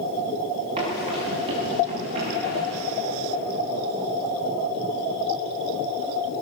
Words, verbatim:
(no speech)